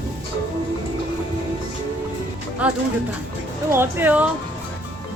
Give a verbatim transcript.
아 너무 좋다. 여러분 어때요?